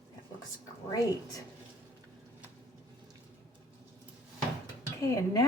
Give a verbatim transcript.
That looks great. Okay, and now